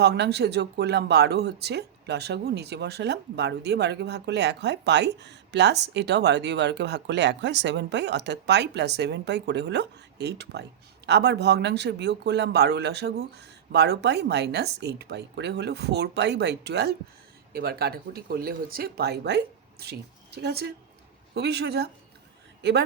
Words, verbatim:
ভগ্নাংশে যোগ করলাম বারো হচ্ছে লসাগু, নিচে বসালাম, বারো দিয়ে বারোকে ভাগ করলে এক হয় পাই, প্লাস এটাও বারো দিয়ে বারোকে ভাগ করলে এক হয় সেভেন পাই, অর্থাৎ পাই প্লাস সেভেন পাই করে হলো এইট পাই। আবার ভগ্নাংশে বিয়োগ করলাম বারো লসাগু, বারো পাই মাইনাস এইট পাই করে হলো ফোর পাই বাই টুয়েলভ। এবার কাটাকুটি করলে হচ্ছে পাই বাই থ্রি। ঠিক আছে, খুবই সোজা। এবার